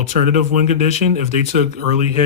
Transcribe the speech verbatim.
alternative wind condition, if they took early hit